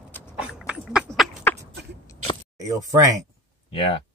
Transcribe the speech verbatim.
Yo, Frank. Yeah.